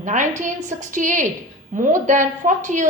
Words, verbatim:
nineteen sixty-eight, more than forty years